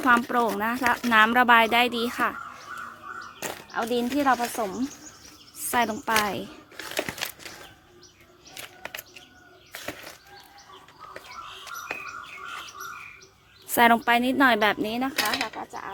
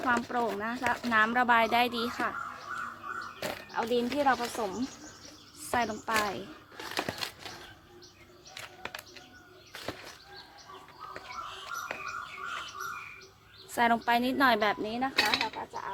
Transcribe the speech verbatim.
ความโปร่งนะน้ำระบายได้ดีค่ะเอาดินที่เราผสมใส่ลงไปใส่ลงไปนิดหน่อยแบบนี้นะคะแล้วก็จะ